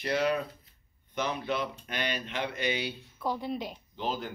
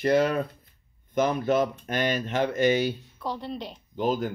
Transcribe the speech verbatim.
share, thumbs up, and have a golden day. Golden